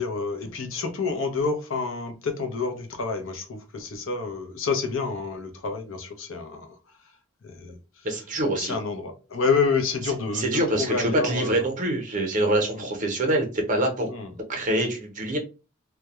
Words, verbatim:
Euh, Et puis surtout en dehors, enfin peut-être en dehors du travail. Moi je trouve que c'est ça. euh, Ça c'est bien, hein, le travail bien sûr c'est un, euh, Mais c'est dur c'est un aussi. endroit. Ouais ouais ouais, c'est dur C'est de, c'est de dur parce que trouver tu un veux pas te lien. livrer euh, non plus. C'est c'est une relation professionnelle. T'es pas là pour, hmm. pour créer du, du lien.